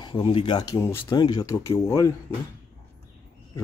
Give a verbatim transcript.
Vamos ligar aqui o Mustang, já troquei o óleo, né?